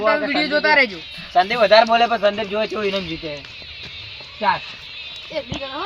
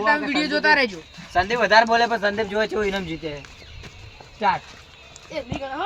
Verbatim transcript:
તમે વિડિયો જોતા રહેજો. સંદીપ વધારે બોલે પણ સંદીપ જોવે છે ઇનામ જીતે. સ્ટાર્ટ.